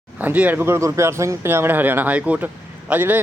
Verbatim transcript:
ਹਾਂਜੀ, advocate Gurpyar Singh, Punjab Haryana high court. ਆ ਜਿਹੜੇ